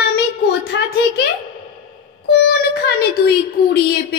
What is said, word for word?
আমি কোথা থেকে কোনখানে তুই কুড়িয়ে